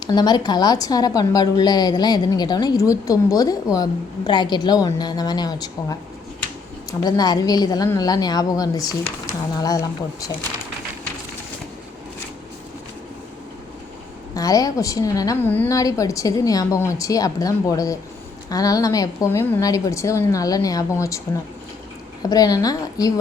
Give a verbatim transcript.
அந்த மாதிரி கலாச்சார பண்பாடு உள்ள இதெல்லாம் எதுன்னு கேட்டோம்னா இருபத்தொம்போது ப்ராக்கெட்டில் ஒன்று அந்த மாதிரி ஞாபகம் வச்சுக்கோங்க. அப்புறம் இந்த அறிவியல் இதெல்லாம் நல்லா ஞாபகம் இருந்துச்சு, அதனால் அதெல்லாம் போச்சு. நிறையா கொஸ்டின் என்னென்னா முன்னாடி படித்தது ஞாபகம் வச்சு அப்படி தான் போடுது. அதனால் நம்ம எப்போவுமே முன்னாடி படித்தது கொஞ்சம் நல்லா ஞாபகம் வச்சுக்கணும். அப்புறம் என்னென்னா இவ்